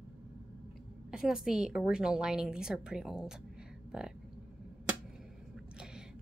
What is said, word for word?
I think that's the original lining. These are pretty old, but